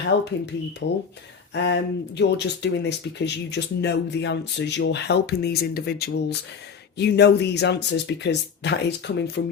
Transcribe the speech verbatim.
helping people. Um, you're just doing this because you just know the answers. You're helping these individuals. You know these answers because that is coming from